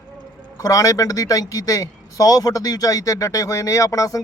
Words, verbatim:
ਖੁਰਾਣੇ ਪਿੰਡ ਦੀ ਟੈਂਕੀ ਤੇ ਸੌ ਫੁੱਟ ਦੀ ਉਚਾਈ ਤੇ ਡਟੇ ਹੋਏ ਨੇ। ਇਹ ਆਪਣਾ